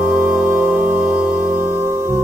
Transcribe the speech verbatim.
(no speech)